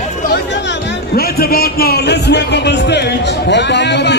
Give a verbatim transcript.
Right about now, let's welcome on stage.